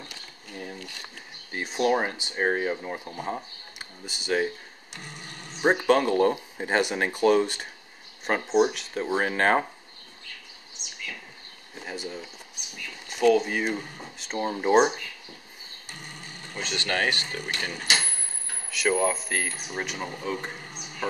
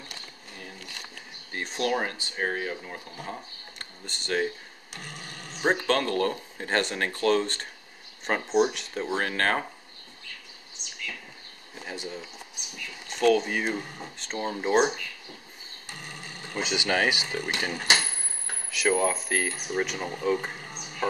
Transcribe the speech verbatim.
in the Florence area of North Omaha. Uh, this is a brick bungalow. It has an enclosed front porch that we're in now. It has a full view storm door, which is nice that we can show off the original oak